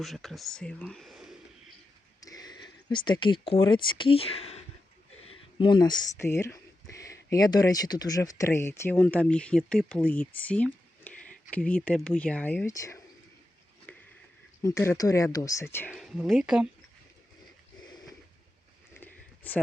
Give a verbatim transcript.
Дуже красиво. Ось такий Корецький монастир. Я, до речі, тут вже втретє. Вон там їхні теплиці. Квіти буяють. Ну, територія досить велика.